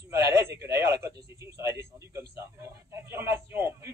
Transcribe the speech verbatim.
suis mal à l'aise et que d'ailleurs la cote de ces films serait descendue comme ça. Affirmation